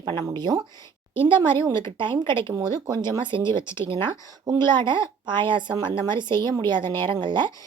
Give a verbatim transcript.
பண்ண முடியும். இந்த மாதிரி உங்களுக்கு டைம் கிடைக்கும் போது கொஞ்சமாக செஞ்சு வச்சிட்டிங்கன்னா உங்களோட பாயாசம் அந்த மாதிரி செய்ய முடியாத நேரங்களில்